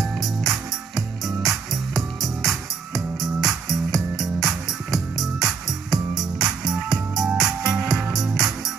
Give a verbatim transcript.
(no speech)